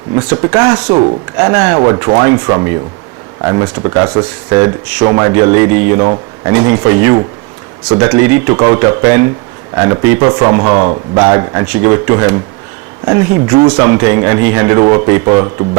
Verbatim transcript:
Mister Picasso, can I have a drawing from you? And Mister Picasso said, sure my dear lady, you know, anything for you. So that lady took out a pen and a paper from her bag and she gave it to him, and he drew something and he handed over paper to